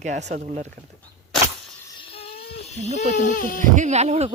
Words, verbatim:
case அது உள்ளே இருக்கிறது இன்னும் கொஞ்சம் மேலே விட